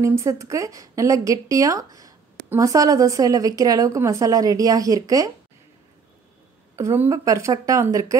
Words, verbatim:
நிமிஷத்துக்கு நல்லா கெட்டியாக மசாலா தோசையில் வைக்கிற அளவுக்கு மசாலா ரெடியாகிருக்கு. ரொம்ப பர்ஃபெக்டாக வந்திருக்கு.